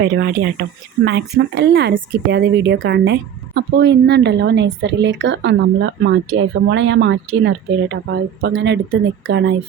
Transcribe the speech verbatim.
പരിപാടിയാണ് കേട്ടോ. മാക്സിമം എല്ലാവരും സ്കിപ്പ് ചെയ്യാതെ വീഡിയോ കാണണേ. അപ്പോൾ ഇന്നുണ്ടല്ലോ നഴ്സറിയിലേക്ക് നമ്മൾ മാറ്റി ഐഫ മോളെ ഞാൻ മാറ്റി നിർത്തിയിട്ട് കേട്ടോ. അപ്പോൾ ഇപ്പോൾ അങ്ങനെ എടുത്ത് നിൽക്കുകയാണ് ഐഫ.